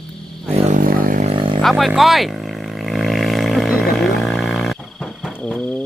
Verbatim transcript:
Không ơi coi.